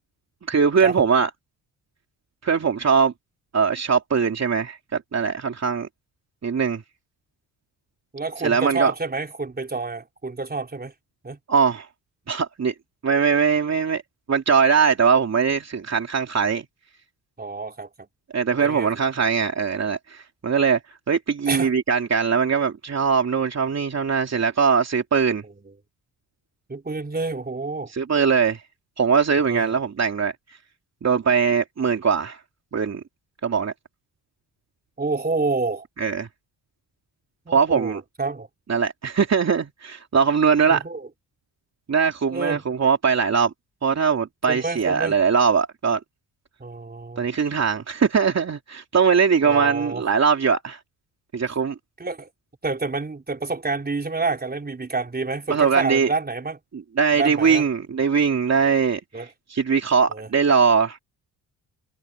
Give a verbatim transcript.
คือเพื่อนผมอะเพื่อนผมชอบเอ่อชอบปืนใช่ไหมก็นั่นแหละค่อนข้างนิดนึงแล้วเสคุณก็ร็จแล้วมันก็ชอบใช่ไหมคุณไปจอยอ่ะคุณก็ชอบใช่ไหมนะอ๋อนี่ไม่ไม่ไม่ไม่ไม่มันจอยได้แต่ว่าผมไม่ได้ถึงขั้นข้างไคล้อ๋อครับครับเออแต่เพื่อนผมมันข้างไคล้ไงเออนั่นแหละมันก็เลยเฮ้ยไปยิงบีบีกันกันแล้วมันก็แบบชอบนู่นชอบนี่ชอบนั่นเสร็จแล้วก็ซื้อปืนโอ้โหซื้อปืนเลยโอ้โหซื้อปืนเลยผมก็ซื้อเหมือนกันแล้วผมแต่งด้วยโดนไปหมื่นกว่าปืนก็บอกเนี่ยโอ้โหเออ เพโอ้โหราะว่าผมครับนั่นแหละเราคำนวณด้วยละโอ้โหน่าคุ้มเออน่าคุ้มเพราะว่าไปหลายรอบเพราะถ้าหมดไปคุ้มไหมเสียคุ้มไหมหลายๆรอบอ่ะก็อ๋ตอนนี้อครึ่งทางต้องไปเล่นอีกอ๋อประมาณหลายรอบอยู่อ่ะถึงจะคุ้มก็แต่แต่มันแต่ประสบการณ์ดีใช่ไหมล่ะการเล่นบีบีกันดีไหมปฝึกทักษะระสบการณ์ดีด้านไหนบ้างได้ได้วิ่งด้านไหนอ่ะได้วิ่งได้นะคิดวิเคราะห์ได้นะรอ